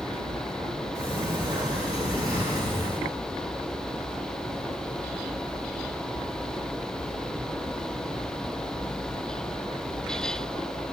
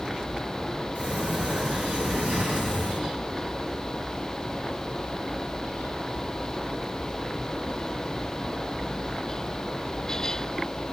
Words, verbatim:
(no speech)